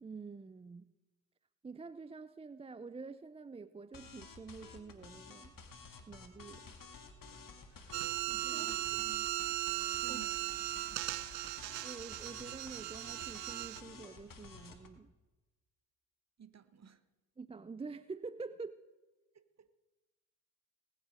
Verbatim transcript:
嗯，你看，就像现在，我觉得现在美国就挺羡慕中国那个能力的。我我觉得美国还挺羡慕中国，就是能力一档吗？一档，对。